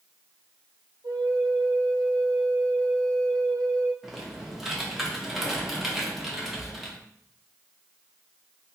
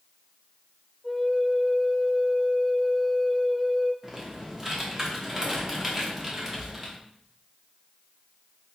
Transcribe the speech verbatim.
(no speech)